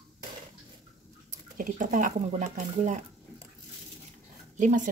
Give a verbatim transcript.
Jadi total aku menggunakan gula lima